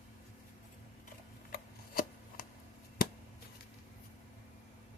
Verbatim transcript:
(no speech)